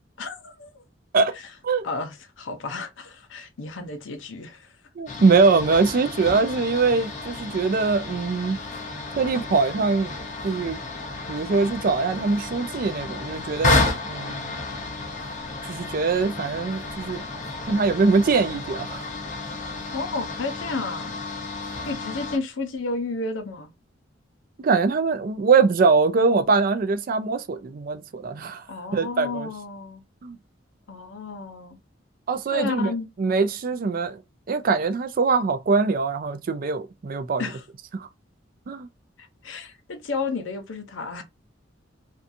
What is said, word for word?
啊，好吧，遗憾的结局。没有没有，其实主要是因为就是觉得，嗯，特地跑一趟，就是比如说去找一下他们书记那种，就是觉得，嗯，就是觉得反正就是看他有没有什么建议这样。哦，还这样啊？可以直接见书记要预约的吗？感觉他们我也不知道，我跟我爸当时就瞎摸索，就摸索到他的办公室。哦哦，哦，所以就没对啊，没吃什么，因为感觉他说话好官僚，然后就没有没有报这个学校。这教你的又不是他。